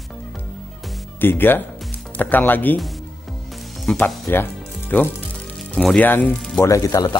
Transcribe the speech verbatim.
tiga, tekan lagi empat ya. Tuh. Kemudian boleh kita letak